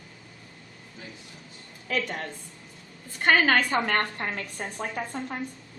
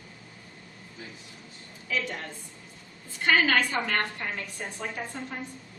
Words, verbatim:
Makes sense. It does. It's kind of nice how math kind of makes sense like that sometimes.